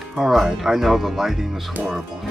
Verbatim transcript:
Alright, I know the lighting is horrible.